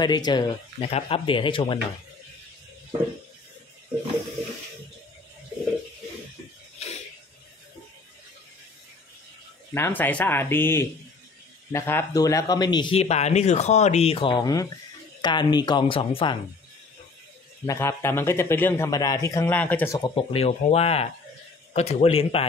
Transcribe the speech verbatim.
ไม่ได้เจอนะครับอัปเดตให้ชมกันหน่อยน้ำใสสะอาดดีนะครับดูแล้วก็ไม่มีขี้ปลานี่คือข้อดีของการมีกองสองฝั่งนะครับแต่มันก็จะเป็นเรื่องธรรมดาที่ข้างล่างก็จะสกปรกเร็วเพราะว่าก็ถือว่าเลี้ยงปลา